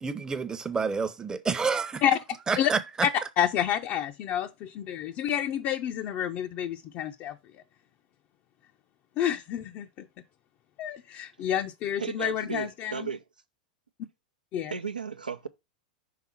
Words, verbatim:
You can give it to somebody else today. Yeah, I had to ask. I had to ask. You know, I was pushing barriers. Do we have any babies in the room? Maybe the babies can kind of stay out for you. Young spirits. Hey, Anybody want to count us down? Yeah. Hey, we got a couple.